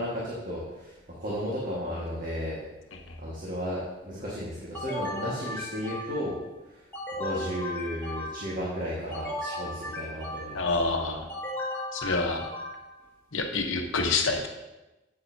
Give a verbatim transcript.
なかちょっと子供とかもあるので、あのそれは難しいんですけど、そういうのなしにして言うとごじゅう中盤ぐらいから仕事するみたいなと思います。ああ、それはや ゆ, ゆっくりしたいと。